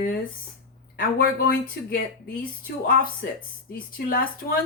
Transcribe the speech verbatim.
this, and we're going to get these two offsets, these two last ones.